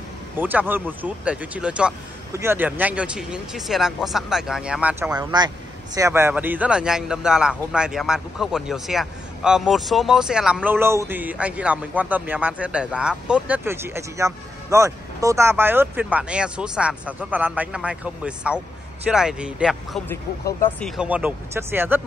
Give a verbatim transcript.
bốn trăm hơn một chút để cho chị lựa chọn, cũng như là điểm nhanh cho chị những chiếc xe đang có sẵn tại cửa hàng nhà em An trong ngày hôm nay. Xe về và đi rất là nhanh, đâm ra là hôm nay thì em An cũng không còn nhiều xe. à, Một số mẫu xe nằm lâu lâu thì anh chị nào mình quan tâm thì em An sẽ để giá tốt nhất cho chị anh chị nhâm. Rồi, Toyota Vios phiên bản E số sàn, sản xuất và lăn bánh năm hai không một sáu. Chiếc này thì đẹp, không dịch vụ, không taxi, không qua đục, chất xe rất